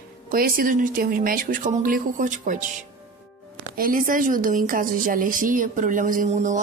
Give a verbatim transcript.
conhecidos nos termos médicos como glicocorticoides. Eles ajudam em casos de alergia, problemas imunológicos,